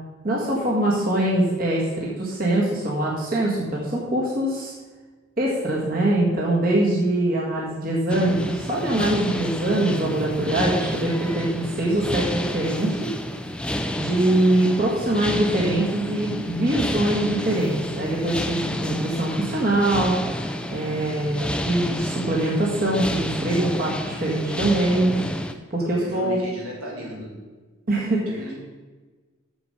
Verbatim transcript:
Não são formações, é, stricto sensu, são lato sensu, então são cursos extras, né? Então, desde análise de exame, só de análise de exames laboratoriais, eu devo ter seis ou sete diferentes, de profissionais diferentes e visões diferentes, né? Depois de nutrição funcional, é, de suplementação, de três ou quatro diferentes também, porque eu Ele sou realmente ele tá lindo.